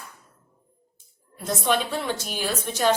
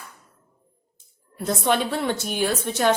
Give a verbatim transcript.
The soluble materials which are